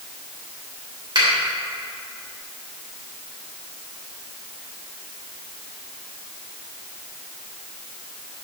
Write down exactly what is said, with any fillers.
(no speech)